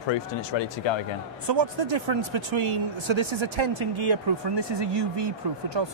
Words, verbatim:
proofed and it's ready to go again. So what's the difference between, so this is a tent and gear proof and this is a U V proof, which also